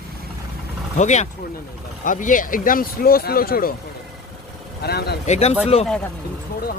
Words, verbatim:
हो गया। अब ये एकदम स्लो स्लो छोड़ो, आराम आराम एकदम स्लो छोड़ो।